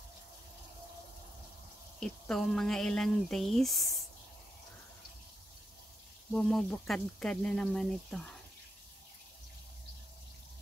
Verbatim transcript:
ito mga ilang days bumubukadkad na naman ito.